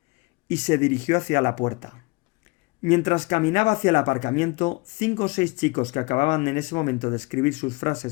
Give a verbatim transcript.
y se dirigió hacia la puerta. Mientras caminaba hacia el aparcamiento, cinco o seis chicos que acababan en ese momento de escribir sus frases